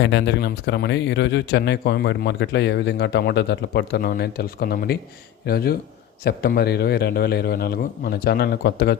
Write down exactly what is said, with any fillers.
And అందరికీ నమస్కారం అండి. ఈరోజు చెన్నై కోయంబేడు మార్కెట్లో ఏ విధంగా టమాటో ధరలు పడుతున్నాయో అనేది తెలుసుకుందామండి. ఈరోజు సెప్టెంబర్ ఇరవై రెండు వేల ఇరవై నాలుగు మన ఛానల్ని కొత్తగా